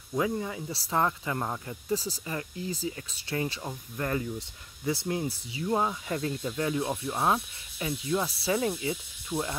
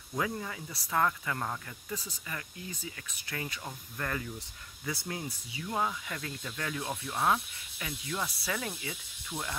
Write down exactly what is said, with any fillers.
When you are in the stock market, this is an easy exchange of values. This means you are having the value of your art and you are selling it to a